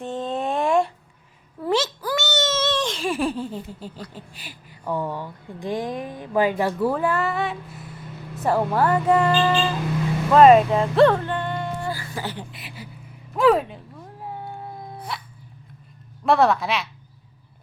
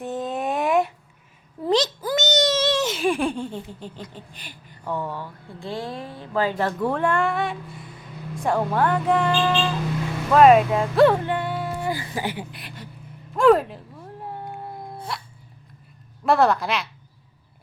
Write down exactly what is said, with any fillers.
Si Mikmi. Oh, sige. Bardagulan. Sa umaga. Bardagulan. Bardagulan. Bababa ka na.